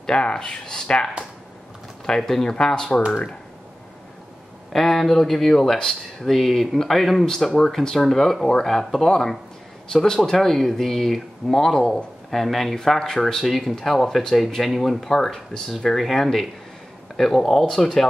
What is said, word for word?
dash stat. Type in your password. And it'll give you a list. The items that we're concerned about are at the bottom. So this will tell you the model and manufacturer so you can tell if it's a genuine part. This is very handy. It will also tell